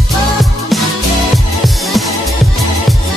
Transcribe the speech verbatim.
(no speech)